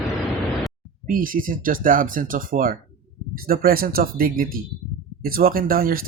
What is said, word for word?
Peace isn't just the absence of war, it's the presence of dignity. It's walking down your